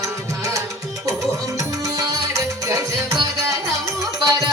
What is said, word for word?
ஓங்கார கஜவதனம் பர